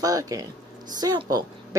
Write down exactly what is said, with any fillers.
fucking simple.